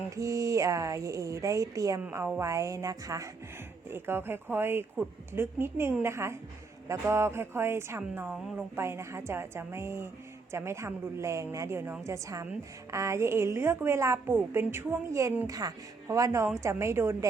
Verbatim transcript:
ที่เอ่อยายเอได้เตรียมเอาไว้นะคะยายเอก็ค่อยๆขุดลึกนิดนึงนะคะแล้วก็ค่อยๆชำน้องลงไปนะคะจะจะไม่จะไม่ทำรุนแรงนะเดี๋ยวน้องจะช้ำอ่ายายเอเลือกเวลาปลูกเป็นช่วงเย็นค่ะเพราะว่าน้องจะไม่โดนแด